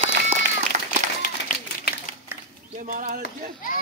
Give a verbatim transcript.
Ke marah aja.